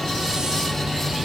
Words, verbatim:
(no speech)